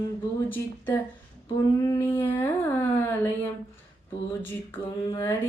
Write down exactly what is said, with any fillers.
பூஜித்த புண்ணிய ஆலயம் பூஜிக்கும் அடி